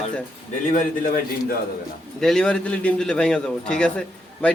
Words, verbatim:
Delivery দিলে ভাই ডিম দেওয়া যাবে না, ডেলিভারি দিলে ডিম দিলে ভেঙে যাবো। ঠিক আছে ভাই।